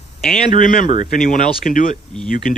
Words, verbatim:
And remember, if anyone else can do it, you can do it.